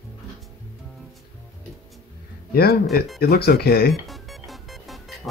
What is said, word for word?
Yeah, it, it looks okay.